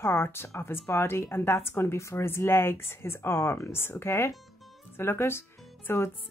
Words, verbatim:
part of his body, and that's going to be for his legs, his arms, okay? So look at, so it's